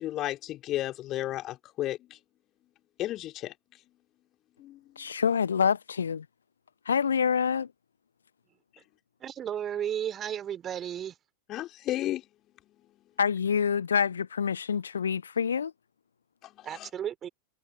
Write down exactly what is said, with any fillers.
you like to give Lyra a quick energy check? Sure, I'd love to. Hi, Lyra. Hi, Lori. Hi, everybody. Hi. Are you, do I have your permission to read for you? Absolutely.